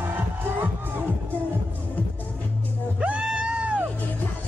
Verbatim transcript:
(no speech)